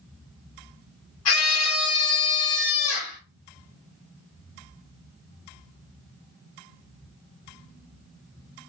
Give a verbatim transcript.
(no speech)